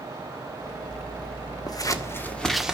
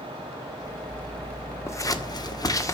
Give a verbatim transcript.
(no speech)